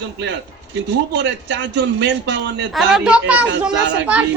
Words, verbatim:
জন player কিন্তু উপরে চারজন ম্যান পাওয়ার নিয়ে দাঁড়িয়ে